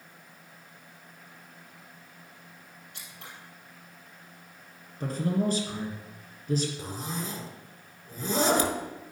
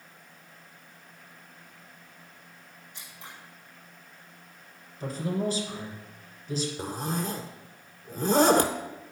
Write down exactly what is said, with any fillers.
But for the most part, this